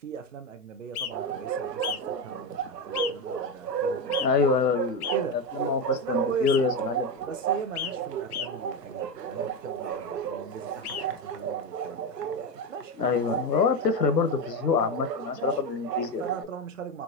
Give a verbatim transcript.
في افلام اجنبيه طبعا كويسه ايوه ايوه كده افلام هو فاست اند فيوريوس وحاجات بس هي مالهاش في الافلام ايوه هو بتفرق برضه في الذوق عامه مالهاش علاقه بالانجليزي انا طبعا مش خارج مع